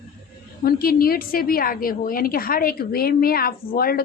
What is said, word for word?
उनकी नीड से भी आगे हो, यानी कि हर एक वे में आप वर्ल्ड